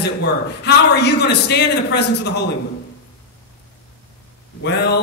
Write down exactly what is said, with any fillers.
it were. How are you going to stand in the presence of the Holy One? Well,